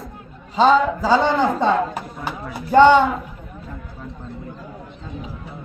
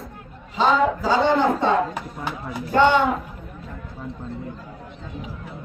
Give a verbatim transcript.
हा झाला नसता. ज्या